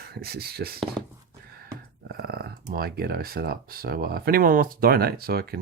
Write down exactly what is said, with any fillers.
this is just uh, my ghetto setup. So uh, if anyone wants to donate so I can